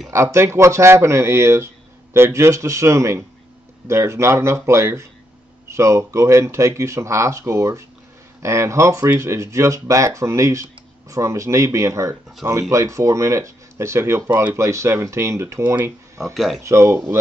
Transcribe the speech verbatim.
I think what's happening is they're just assuming there's not enough players. So go ahead and take you some high scores. And Humphreys is just back from knees from his knee being hurt. So Only he, played four minutes. They said he'll probably play seventeen to twenty. Okay. So